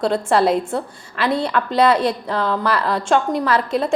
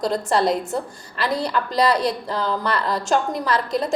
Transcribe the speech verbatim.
करत चालायचं आणि आपल्या या मा चॉकनी मार्क केलं